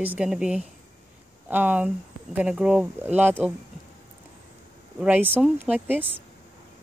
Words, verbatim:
It's gonna be um, gonna grow a lot of rhizome like this.